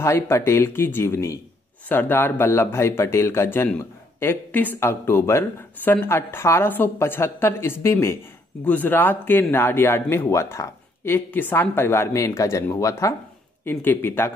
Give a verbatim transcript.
भाई पटेल की जीवनी। सरदार वल्लभ भाई पटेल का जन्म इकतीस अक्टूबर सन अठारह सौ पचहत्तर ईस्वी में गुजरात के नाडियाड में हुआ था। एक किसान परिवार में इनका जन्म हुआ था। इनके पिता